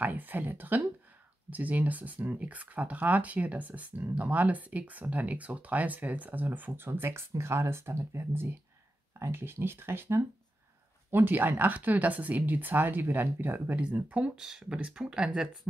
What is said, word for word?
drei Fälle drin. Und Sie sehen, das ist ein x Quadrat hier, das ist ein normales x und ein x hoch drei. Es wäre jetzt also eine Funktion sechsten Grades, damit werden Sie eigentlich nicht rechnen. Und die ein Achtel, das ist eben die Zahl, die wir dann wieder über diesen Punkt, über das Punkt einsetzen.